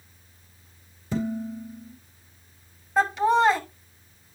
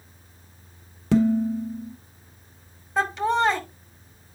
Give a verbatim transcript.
(no speech)